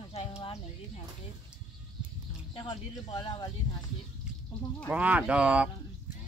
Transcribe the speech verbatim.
ใช่ว่าหนึ่งลิตรห้าสิบเจ้าคนลิตรหรือบ่อเราว่าลิตรห้าสิบบ่ฮอดดอก